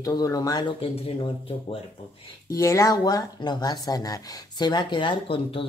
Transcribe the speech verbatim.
todo lo malo que entre en nuestro cuerpo. Y el agua nos va a sanar, se va a quedar con todo.